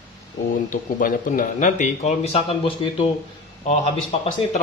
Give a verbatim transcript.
untuk kubahnya pun. Nah nanti kalau misalkan bosku itu oh, habis papas ini terlalu